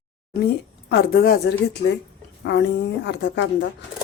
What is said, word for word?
मी अर्ध गाजर घेतले आणि अर्धा कांदा